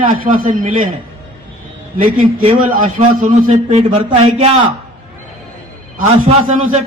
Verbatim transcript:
आश्वासन मिले हैं, लेकिन केवल आश्वासनों से पेट भरता है क्या? आश्वासनों से